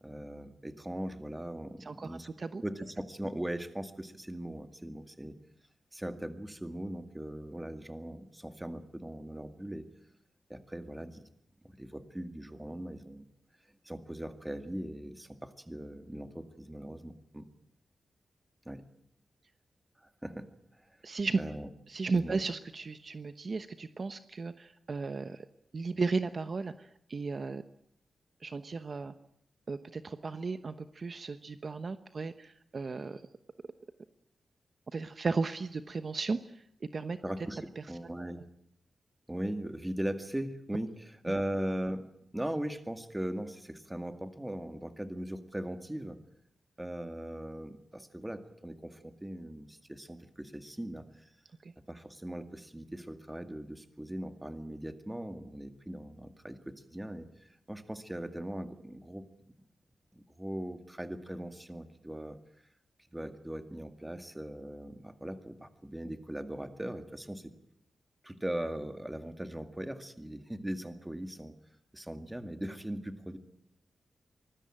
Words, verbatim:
heu, étrange, voilà, on C'est encore on un peu tabou? peut-être sentiment ouais, je pense que c'est c'est le mot, hein, c'est le mot, c'est c'est un tabou ce mot donc heu, voilà, les gens s'enferment un peu dans dans leur bulle et et après voilà, di on les voit plus du jour au lendemain. Ils ont ils ont posé leur préavis et ils sont partis de de l'entreprise malheureusement. Mmh. Ouais. Si je Heu, si je me base dis-moi? sur ce que tu tu me dis, est-ce que tu penses que, heu, libérer la parole et heu, j'ai envie de dire, heu heu, peut-être parler un peu plus du burn-out pourrait, heu, en fait, faire office de prévention et permettre peut-être à des Raccourci personnes ouais. Oui, heu, vider l'abcès, oui. OK. Heu, non, oui, je pense que non, c'est c'est extrêmement important dans dans le cadre de mesures préventives, heu, parce que voilà, quand on est confronté à une situation telle que celle-ci, ben, on OK. n'a pas forcément la possibilité sur le travail de de se poser, d'en parler immédiatement. On est pris dans dans le travail quotidien et moi, je pense qu'il y avait tellement un gros gros gros travail de prévention qui doit qui doit qui doit être mis en place, heu, bah, voilà, pour, bah, pour le bien des collaborateurs et de toute façon, c'est tout à à l'avantage de l'employeur si les les employés sont se sentent bien, mais deviennent plus produi